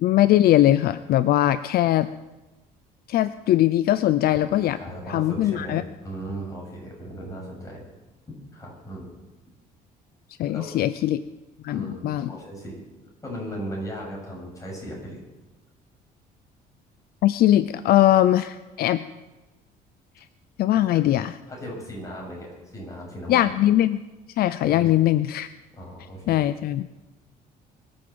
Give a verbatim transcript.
ไม่ได้เรียนเลยค่ะแบบว่าแค่แค่อยู่ดีๆก็สนใจแล้วก็อยากทำขึ้นมาก็อืมโอเคเออน่าสนใจครับอืมใช้แล้วสีอะคริลิกมันอืมบ้างอ๋อใช้สีก็มันมันมันยากนะครับทำใช้สีอะคริลิกอะคริลิกเอ่อแอบจะว่าไงเดียถ้าเทียบกับสีน้ำอะไรเงี้ยสีน้ำสีน้ำยากมันนิดนึงใช่ค่ะยากนิดนึง อ๋อโอ เคใช่ใช่